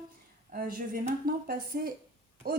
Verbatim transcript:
Euh, je vais maintenant passer au